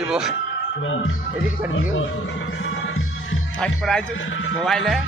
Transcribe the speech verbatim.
वो एडिट कर दियो। प्राइस मोबाइल है।